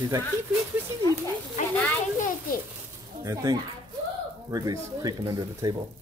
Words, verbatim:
He's like, keep me pussy. I think. I think Wrigley's creeping under the table.